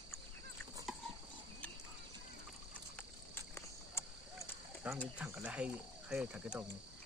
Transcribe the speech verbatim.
當然層嘅咧係係睇得到。